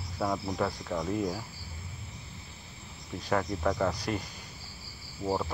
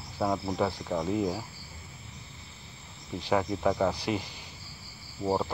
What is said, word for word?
sangat mudah sekali ya, bisa kita kasih wortel